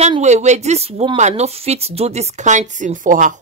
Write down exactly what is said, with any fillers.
understand way where this woman no fit do this kind thing for her